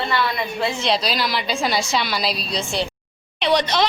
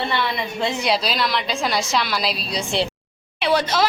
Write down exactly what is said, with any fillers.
બનાવવાના ભજીયા, તો એના માટે છે ને સામાન આવી ગયો છે.